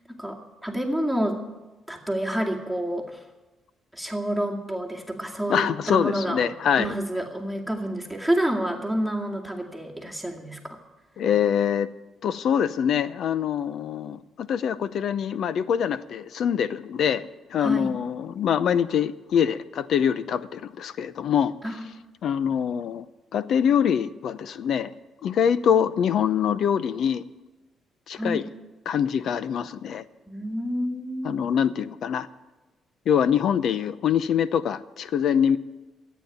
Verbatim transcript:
なんか食べ物だとやはりこう、小籠包ですとか、そういっあ、そうたものですね。がはい。まず思い浮かぶんですけど、普段はどんなもの食べていらっしゃるんですか？えーっと、そうですね。あの、私はこちらに、まあ、旅行じゃなくて住んでるんで、あはい。の、まあ、毎日家で家庭料理食べてるんですけれども、あ、あの、家庭料理はですね、意外と日本の料理に近いはい。感じがありますね。うーん。あの、なんていうのかな。要は日本でいう鬼しめとか筑前煮